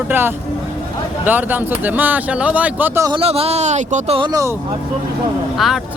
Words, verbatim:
ওটা দরদাম চলছে মাশাআল্লাহ। ভাই কত হলো ভাই, কত হলো? আটচল্লিশ।